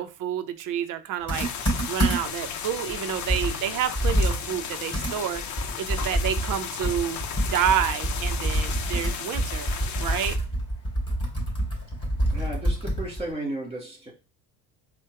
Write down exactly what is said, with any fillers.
food. The trees are kind of like running out that food, even though they, they have plenty of food that they store. It's just that they come to die, and then there's winter, right? Yeah, this is the first time I know this.